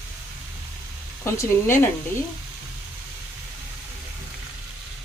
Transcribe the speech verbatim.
కొంచెం ఇన్నేనండి.